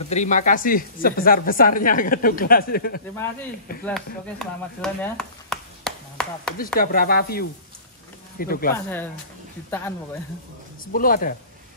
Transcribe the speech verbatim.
Terima kasih sebesar-besarnya ke Douglas. Terima kasih Douglas. Oke, selamat jalan ya. Mantap. Itu sudah berapa view di Douglas? Jutaan pokoknya. sepuluh ada?